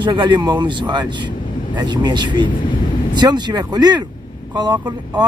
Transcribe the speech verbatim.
Jogar limão nos olhos das minhas filhas. Se eu não tiver colírio, coloco